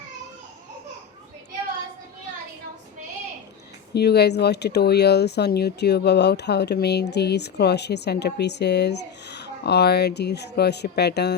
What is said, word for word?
You guys watch tutorials on YouTube about how to make these crochet centerpieces or these crochet patterns.